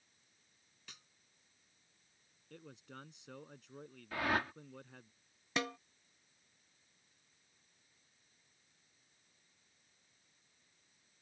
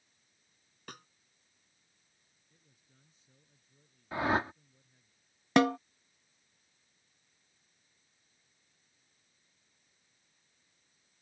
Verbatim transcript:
It was done so adroitly that Franklin would have